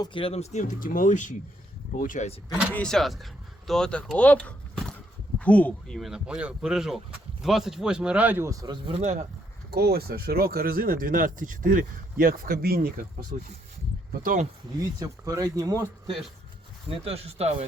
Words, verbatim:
Рядом с ним такие малыши, получается. пятидесятка. То так, оп. Фу, именно, понял? Прыжок. двадцять восьмий радіус, розбірне колесо, широка резина дванадцять чотири, як в кабінниках, по суті. Потім, дивіться, передній мост теж не те, що ставить.